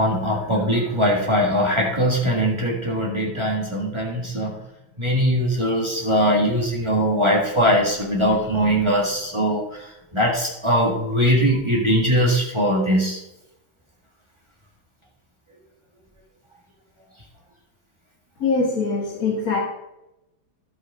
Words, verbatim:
on a public Wi-Fi. Uh, hackers can encrypt our data, and sometimes uh, many users are using our Wi-Fi so without knowing us. So that's uh, very dangerous for this. Yes, yes, exactly.